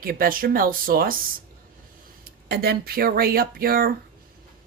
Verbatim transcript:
your bechamel sauce, and then puree up your